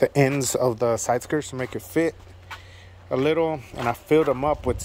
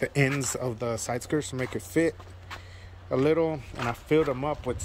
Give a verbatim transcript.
the ends of the side skirts to make it fit a little, and I filled them up with